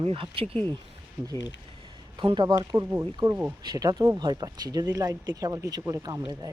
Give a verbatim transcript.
আমি ভাবছি কি যে ফোনটা বার করবো ই করবো, সেটাতেও ভয় পাচ্ছি, যদি লাইট দেখে আবার কিছু করে কামড়ে দেয়।